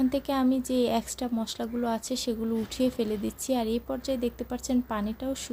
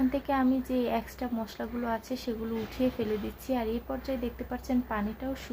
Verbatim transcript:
এখান থেকে আমি যে এক্সট্রা মশলাগুলো আছে সেগুলো উঠিয়ে ফেলে দিচ্ছি। আর এই পর্যায়ে দেখতে পাচ্ছেন পানিটাও